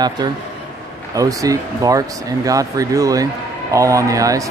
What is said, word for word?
After O C, Barks, and Godfrey Dooley all on the ice.